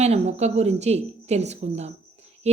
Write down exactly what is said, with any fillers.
ఆయన మొక్క గురించి తెలుసుకుందాం.